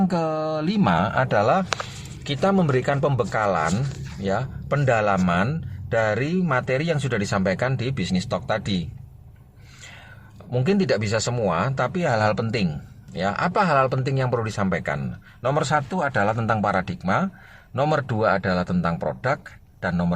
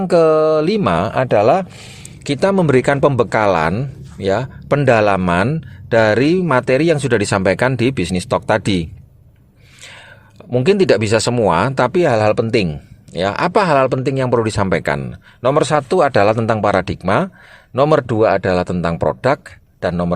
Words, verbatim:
kelima adalah kita memberikan pembekalan, ya, pendalaman dari materi yang sudah disampaikan di Business Talk tadi. Mungkin tidak bisa semua, tapi hal-hal penting. Ya, apa hal-hal penting yang perlu disampaikan? Nomor satu adalah tentang paradigma, nomor dua adalah tentang produk, dan nomor